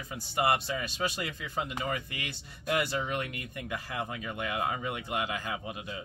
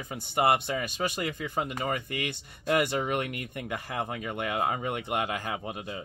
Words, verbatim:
different stops there, especially if you're from the Northeast. That is a really neat thing to have on your layout. I'm really glad I have one of those.